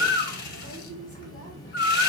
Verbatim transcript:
(no speech)